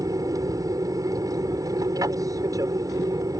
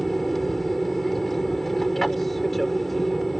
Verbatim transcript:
Switch up.